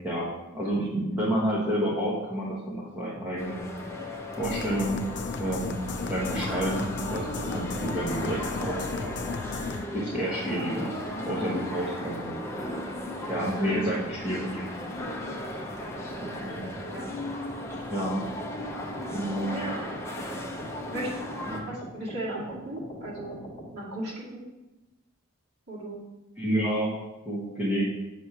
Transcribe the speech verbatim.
Ja, also ich, wenn man halt selber baut, kann man das dann nach seinen eigenen Vorstellungen ähm, dann gestalten. Das ist natürlich, wenn man direkt kauft, ist eher schwieriger, außer du kaufst dann. Ja, nee, ist eigentlich schwierig. Ja. Möchtest du dir angucken? Also nach Grundstücken? Oder? Ja, so gelegen.